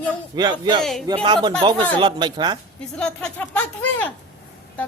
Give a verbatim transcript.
việc việc việc ba mình bóng với slot mấy khá vì slot thay chắp bát thế à